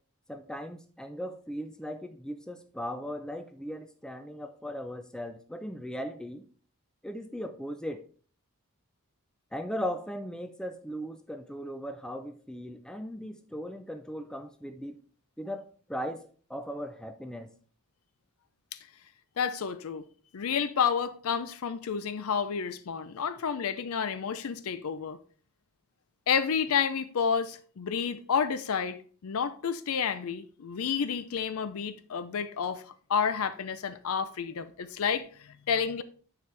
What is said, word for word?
Sometimes anger feels like it gives us power, like we are standing up for ourselves, but in reality, it is the opposite. Anger often makes us lose control over how we feel, and the stolen control comes with the with a price of our happiness. That's so true. Real power comes from choosing how we respond, not from letting our emotions take over. Every time we pause, breathe, or decide not to stay angry, we reclaim a bit, a bit of our happiness and our freedom. It's like telling